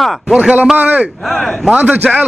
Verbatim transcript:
war kalamaanay maanta jacayl